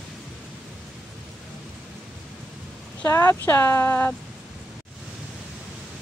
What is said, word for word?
Shop, shop.